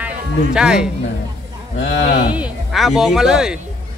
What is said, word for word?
ใช่อ่าบอกมาเลย